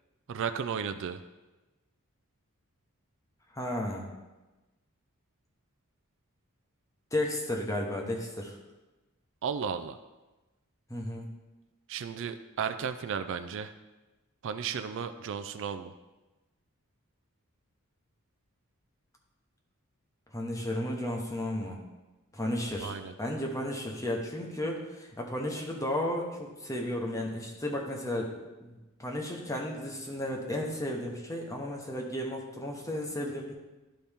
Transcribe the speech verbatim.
Rock'ın oynadığı. Ha. Dexter galiba. Dexter. Allah Allah. Hı hı. Şimdi erken final bence. Punisher mı, Jon Snow mu? Punisher mı Jon Snow mu? Punisher. Aynen. Bence Punisher ya, çünkü ya Punisher'ı daha çok seviyorum yani. İşte bak mesela Punisher kendi dizisinde evet en sevdiğim şey, ama mesela Game of Thrones'ta en sevdiğim